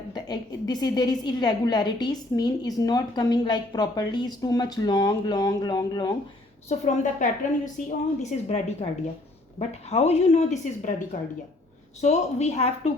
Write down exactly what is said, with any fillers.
the, this is there is irregularities, mean is not coming like properly, is too much long long long long. So from the pattern you see, oh, this is bradycardia. But how you know this is bradycardia? So we have to